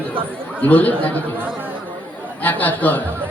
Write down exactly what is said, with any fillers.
কি বললেন? এক কাজ কর,